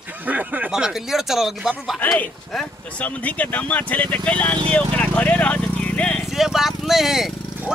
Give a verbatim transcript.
बाबा के लेर चला लगी बाप रे बाप हैं तो समधी के दम्मा चले त कैला आन लिए ओकरा घरे रह जतिए ने से बात नहीं है